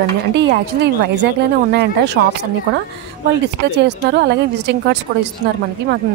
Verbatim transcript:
అంటే యాక్చువల్లీ వైజాగ్లోనే ఉన్నాయంట షాప్స్ అన్నీ కూడా వాళ్ళు డిస్ప్లే చేస్తున్నారు. అలాగే విజిటింగ్ కార్డ్స్ కూడా ఇస్తున్నారు మనకి. మాకు